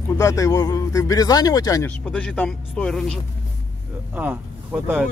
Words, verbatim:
Куда ты его? Ты в Березань его тянешь? Подожди, там, стой, ранж... А, хватает.